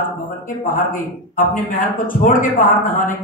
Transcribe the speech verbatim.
भवन के बाहर गई, अपने महल को छोड़ के बाहर नहाने